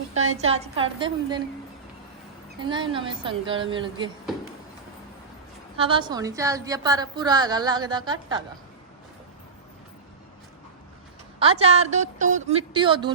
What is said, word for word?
ਸੂਟਾਂ ਦੇ ਚਾਚ ਖੜਦੇ ਹੁੰਦੇ ਨੇ। ਇਹਨਾਂ ਨੂੰ ਨਵੇਂ ਸੰਗਲ ਮਿਲ ਗਏ। ਹਵਾ ਸੋਹਣੀ ਚੱਲਦੀ ਆ ਪਰ ਪੂਰਾ ਹੈਗਾ ਲੱਗਦਾ ਘੱਟ ਹੈਗਾ। ਆ ਚਾਰ ਦੋ ਤੋਂ ਮਿੱਟੀ ਉਦੋਂ